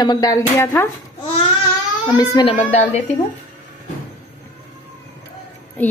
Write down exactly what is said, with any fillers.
नमक डाल दिया था, हम इसमें नमक डाल देती हूँ।